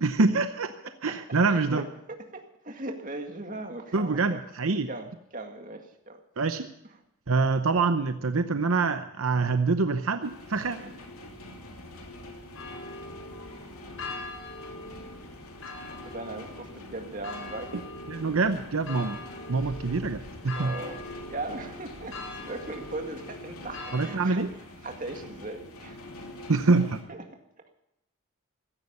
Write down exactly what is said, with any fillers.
لا لا مش ده. ماشي فاهمك. دول بجد حقيقي. كمل كمل ماشي كمل. ماشي. آه طبعا ابتديت ان انا اهدده بالحبل فخاف. ده انا خفت بجد يا عم بقى. لانه جاب جاب ماما ماما الكبيره جت. يا عم فاكر الكود ده انت عرفت نعمل ايه؟ هتعيش ازاي؟